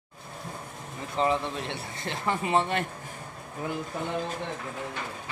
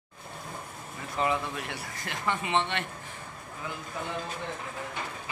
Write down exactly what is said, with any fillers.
मैं काला तो बेच सकता मगा कलर